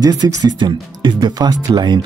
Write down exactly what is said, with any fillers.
Digestive system is the first line